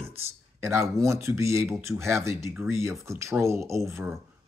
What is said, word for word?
And I want to be able to have a degree of control over